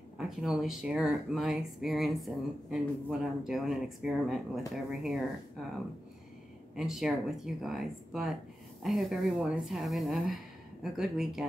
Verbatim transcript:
I can only share my experience and, and what I'm doing and experimenting with over here, um, and share it with you guys. But I hope everyone is having a, a good weekend.